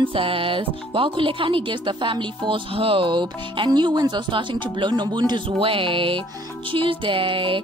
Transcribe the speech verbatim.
says, while Khulekani gives the family false hope and new winds are starting to blow Nobuntu's way, Tuesday,